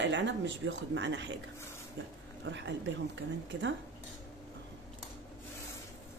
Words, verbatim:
العنب مش بياخد معانا حاجه. يلا اروح قلبهم كمان كده.